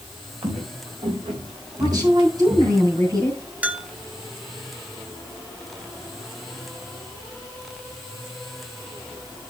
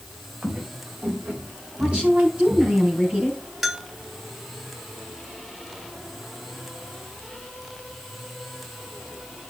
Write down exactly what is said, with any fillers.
What shall I do? Naomi repeated.